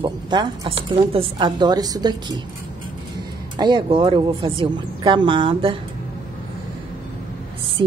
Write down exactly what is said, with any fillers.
Bom, tá? As plantas adoram isso daqui. Aí agora eu vou fazer uma camada assim.